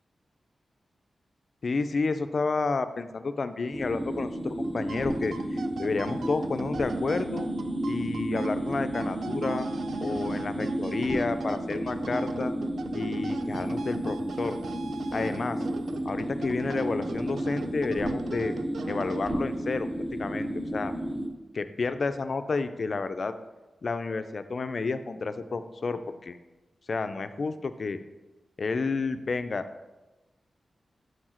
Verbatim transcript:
Sí, sí, eso estaba pensando también y hablando con los otros compañeros que deberíamos todos ponernos de acuerdo y hablar con la decanatura o en la rectoría para hacer una carta y quejarnos del profesor. Además, ahorita que viene la evaluación docente, deberíamos de evaluarlo en cero prácticamente, o sea, que pierda esa nota y que la verdad la universidad tome medidas contra ese profesor, porque, o sea, no es justo que él venga.